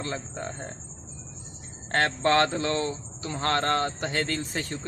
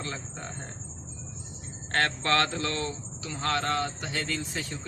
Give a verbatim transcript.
लगता है। ऐ बादलो तुम्हारा तहे दिल से शुक्र